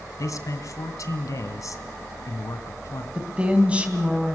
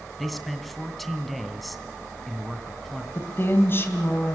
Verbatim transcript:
They spent fourteen days in the work of plumbing. But then she learned